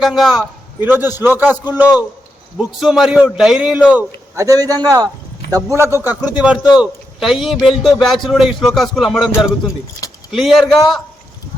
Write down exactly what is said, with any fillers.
ప్రత్యేకంగా ఈరోజు శ్లోకా స్కూల్లో బుక్స్ మరియు డైరీలు అదేవిధంగా డబ్బులకు కకృతి పడుతూ టై బెల్ట్ బ్యాచ్ కూడా ఈ శ్లోకా స్కూల్ అమ్మడం జరుగుతుంది. క్లియర్గా